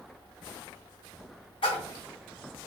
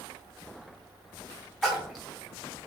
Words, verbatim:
(no speech)